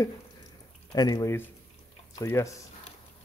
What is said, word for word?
Anyways, so yes.